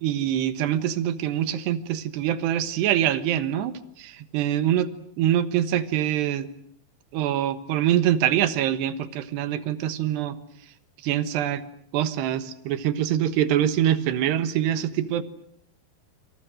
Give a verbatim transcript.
Y realmente siento que mucha gente, si tuviera poder, sí haría el bien, ¿no? Eh, uno, uno piensa que, o por lo menos intentaría hacer el bien, porque al final de cuentas uno piensa cosas. Por ejemplo, siento que tal vez si una enfermera recibiera ese tipo de